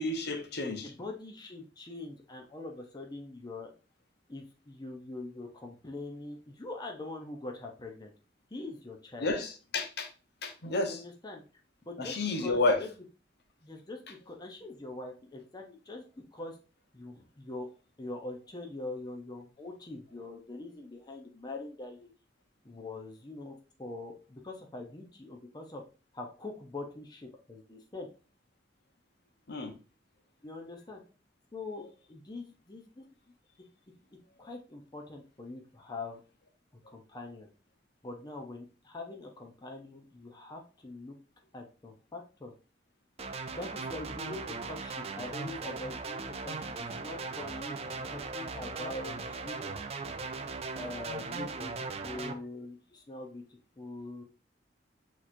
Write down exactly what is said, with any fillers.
His shape the changed. body shape change, and all of a sudden you're, if you you you're complaining, you are the one who got her pregnant. He is your child. Yes, You yes. understand? But And just she is your because just wife. be- just just because, and she is your wife, exactly, just because you your your alter your your your motive, your the reason behind marrying that lady was, you know, for because of her beauty or because of her cook bottle shape, as they said. Hmm. You understand? So this this this it, it, it's quite important for you to have a companion. But now, when having a companion, you have to look at some factors. That is why during the courtship, I always advise people that it's not for you talking about, you know, uh, you beautiful, you smell beautiful,